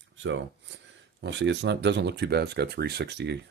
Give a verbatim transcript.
So we'll see. It's not doesn't look too bad. It's got three sixty